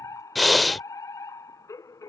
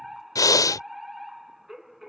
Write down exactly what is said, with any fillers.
(no speech)